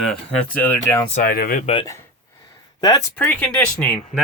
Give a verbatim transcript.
Uh, that's the other downside of it, but that's preconditioning.